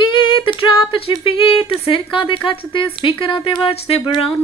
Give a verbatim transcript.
ਗੀਤ ਡਰਾਪ ਚ ਬੀਤ ਸਿਰਕਾਂ ਦੇ ਖੱਚਦੇ ਸਪੀਕਰਾਂ ਤੇ ਵੱਜਦੇ ਬਰਾਊਨ